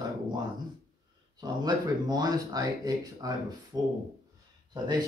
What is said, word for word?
over one. So I'm left with minus eight x over four. So there's